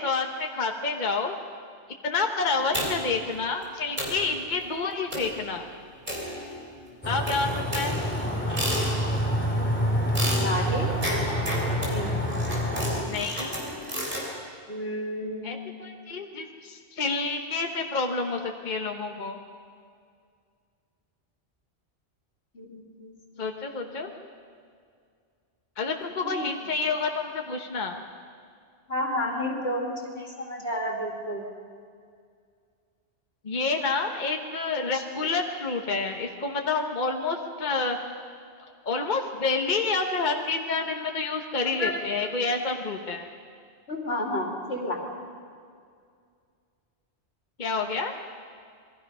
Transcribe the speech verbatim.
स्वाद से खाते जाओ, इतना पर अवश्य देखना, छिलके इसके दूर ही फेंकना। अब क्या हो सकता है? नहीं, ऐसी कोई चीज जिस छिलके से प्रॉब्लम हो सकती है लोगों को। सोचो सोचो, अगर तुमको कोई हिंट चाहिए होगा तो मुझे पूछना। हाँ हाँ, हिंट दो, मुझे नहीं समझ आ रहा बिल्कुल। ये ना एक रेगुलर फ्रूट है, इसको मतलब ऑलमोस्ट ऑलमोस्ट डेली या फिर हर तीन चार दिन में तो यूज कर ही लेते हैं, कोई ऐसा फ्रूट है। हाँ हाँ, ठीक है। क्या हो गया?